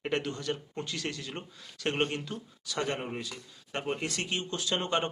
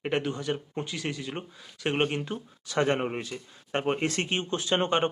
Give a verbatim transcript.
এটা দু হাজার পঁচিশে এসেছিলো, সেগুলো কিন্তু সাজানো রয়েছে। তারপর এসি কিউ কোশ্চেনও কারো